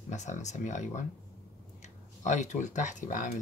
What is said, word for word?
مثلا نسميه اي واحد. اي اتنين لتحت يبقى عامل